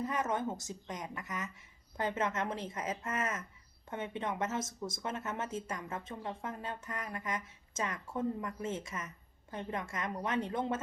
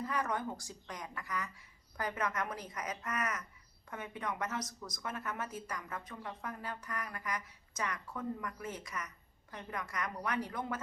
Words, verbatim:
ห้าร้อยหกสิบแปดนะคะพ่อแม่พี่น้องคะมื้อนี้ค่ะแอดผ้าพ่อแม่พี่น้องบ้านเฮาสุขุสุขนะคะมาติดตามรับชมรับฟังแนวทางนะคะจากคนมักเลขค่ะพ่อแม่พี่น้องคะเมื่อวานนี้ลงมา